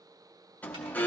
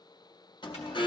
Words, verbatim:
(no speech)